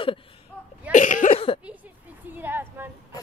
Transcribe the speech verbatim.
Ja, wie is het hier uit, man?